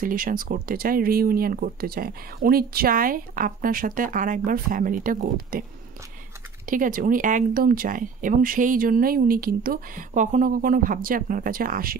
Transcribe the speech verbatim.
রিকনসিলিয়েশনস করতে চায়, রিইউনিয়ন করতে চায়, উনি চায় আপনার সাথে আর একবার ফ্যামিলিটা গড়তে, ঠিক আছে, উনি একদম চায় এবং সেই জন্যই উনি কিন্তু কখনো কখনো ভাবছে আপনার কাছে আসি